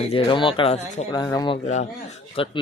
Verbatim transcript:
જે રમકડા છોકરા રમકડા